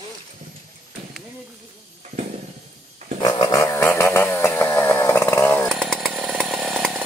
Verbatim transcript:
(no speech)